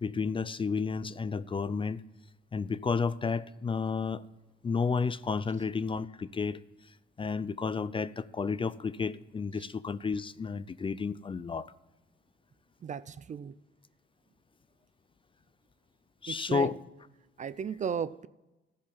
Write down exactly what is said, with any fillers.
between the civilians and the government, and because of that, uh, no one is concentrating on cricket, and because of that, the quality of cricket in these two countries is uh, degrading a lot. That's true. It's like So I think uh,